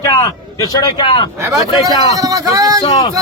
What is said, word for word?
দেড়শো টাকা